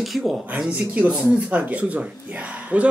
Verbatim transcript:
키고 안시키고 순수하게. 순수하게. 이야.